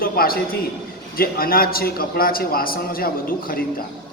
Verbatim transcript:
પાસેથી જે અનાજ છે, કપડાં છે, વાસણો છે, આ બધું ખરીદતા.